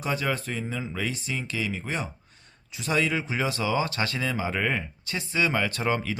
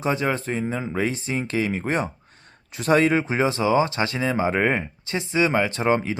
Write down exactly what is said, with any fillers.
까지 할 수 있는 레이싱 게임이고요. 주사위를 굴려서 자신의 말을 체스 말처럼 이동